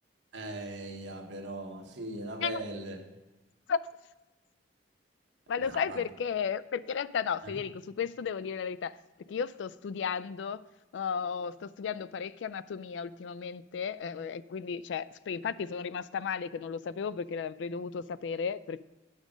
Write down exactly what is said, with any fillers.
Eh, vabbè, no, sì, una Eh, pelle. Ma lo sai No. perché? Perché in realtà no, Federico, su questo devo dire la verità, perché io sto studiando, uh, sto studiando parecchia anatomia ultimamente, eh, e quindi, cioè, sp- infatti sono rimasta male che non lo sapevo perché l'avrei dovuto sapere,